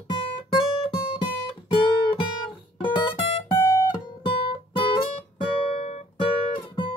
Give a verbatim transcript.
(no speech)